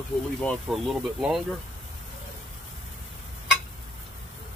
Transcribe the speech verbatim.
We'll leave on for a little bit longer.